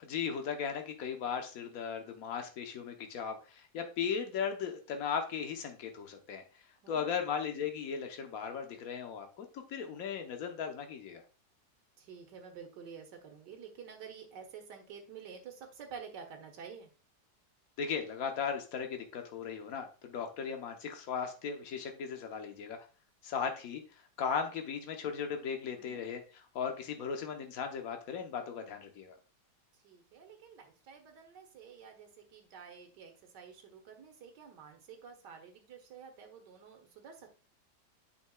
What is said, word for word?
जी, होता क्या है ना कि कई बार सिर दर्द, मांसपेशियों में खिंचाव या पेट दर्द तनाव के ही संकेत हो सकते हैं। तो ओह! अगर मान लीजिए कि ये लक्षण बार-बार दिख रहे हो आपको, तो फिर उन्हें नज़रअंदाज ना कीजिएगा। ठीक है, मैं बिल्कुल ही ऐसा करूँगी। लेकिन अगर ये ऐसे संकेत मिले तो सबसे पहले क्या करना चाहिए? देखिए, लगातार इस तरह की दिक्कत हो रही हो ना, तो डॉक्टर या मानसिक स्वास्थ्य विशेषज्ञ से सलाह लीजिएगा। साथ ही काम के बीच में छोटे-छोटे ब्रेक लेते रहिए और किसी भरोसेमंद इंसान से बात करें, इन बातों का ध्यान रखिएगा। ठीक है, लेकिन लाइफ़स्टाइल बदलने से या जैसे कि डाइट या एक्सरसाइज़ शुरू करने से क्या मानसिक और शारीरिक जो सेहत है वो दोनों सुधर सकती है?